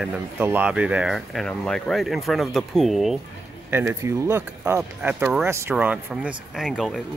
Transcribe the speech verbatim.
in the, the lobby there, and I'm like right in front of the pool. And if you look up at the restaurant from this angle, it